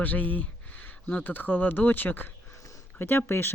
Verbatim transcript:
Вже їй, воно тут холодочок, хоча пише.